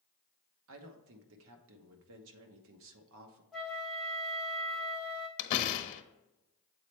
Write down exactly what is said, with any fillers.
I don't think the captain would venture anything so awful.